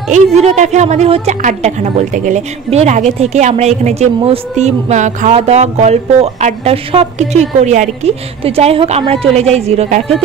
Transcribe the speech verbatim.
এই zero cafe আমাদের হচ্ছে আড্ডাখানা বলতে গেলে। বিয়ের আগে থেকে আমরা এখানে যে মস্তি, খাওয়া দাওয়া, গল্প, আড্ডা সব কিছুই করি আর কি। তো যাই হোক, আমরা চলে যাই জিরো ক্যাফে।